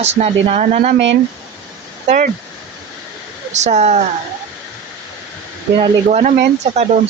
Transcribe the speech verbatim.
na dinaanan namin. Third, sa pinaliguan namin, saka doon